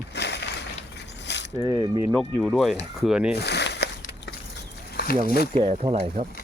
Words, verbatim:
เอ๊มีนกอยู่ด้วยเครือนี้ยังไม่แก่เท่าไหร่ครับ